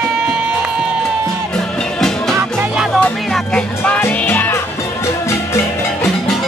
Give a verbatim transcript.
¡Aquella no, mira que paría!